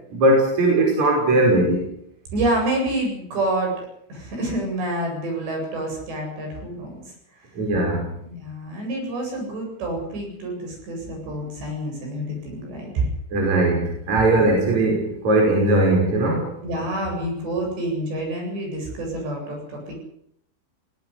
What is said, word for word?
but still it's not there maybe. Yeah, maybe it got mad, developed, or scattered. Who knows? Yeah. Yeah, and it was a good topic to discuss about science and everything, right? Right. I was actually quite enjoying it, you know. Yeah, we both enjoyed and we discussed a lot of topic.